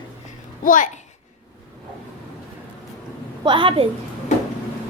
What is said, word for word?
What? What happened?